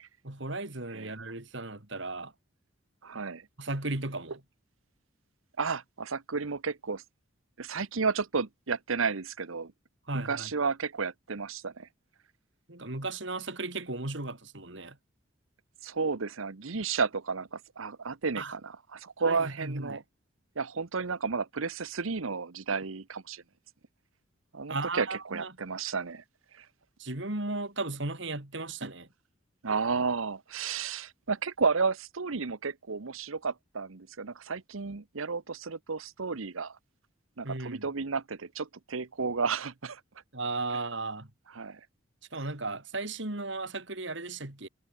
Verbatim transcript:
ホライズンやられてたんだったら、はい。朝栗とかも。あ、朝栗も結構、最近はちょっとやってないですけど、はいはい。昔は結構やってましたね。なんか昔の朝栗結構面白かったですもんね。そうですね。ギリシャとかなんか、あ、アテネあ、かな。あそこらはいはい辺の、いはい。や、本当になんかまだプレステスリーの時代かもしれないですね。あの時は結構やっああ、てましたね。自分も多分その辺やってましたね。ああ。まあ、結構あれはストーリーも結構面白かったんですが、なんか最近やろうとするとストーリーがなんか飛び飛うん。びになっててちょっと抵抗が。ああ、はい。しかもなんか最新の朝栗あれでしたっけ？